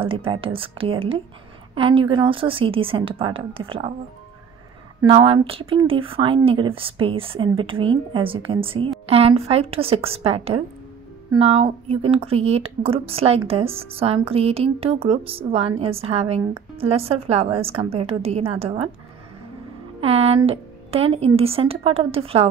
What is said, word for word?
all the petals clearly, and you can also see the center part of the flower. Now I'm keeping the fine negative space in between, as you can see, and five to six petals. Now you can create groups like this. So I'm creating two groups. One is having lesser flowers compared to the another one, and then in the center part of the flower